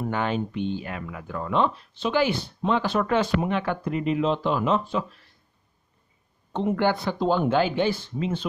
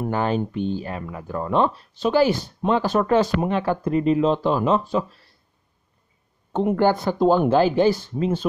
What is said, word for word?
nine p m na draw, no? So guys, mga kasorters, mga ka three D Lotto, no? So congrats sa tuang guide guys. Mingso